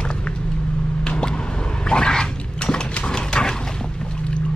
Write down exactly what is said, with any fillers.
(no speech)